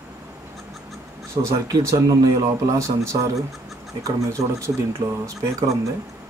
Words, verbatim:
So circuits అన్నీ ఉన్నాయి లోపల, సెన్సార్ ఇక్కడ మీరు చూడొచ్చు, దీంట్లో స్పీకర్ ఉంది.